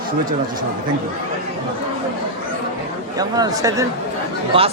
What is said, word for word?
শুভেচ্ছা জানাচ্ছি সবাইকে। Thank you. কেমন সেদিন বাস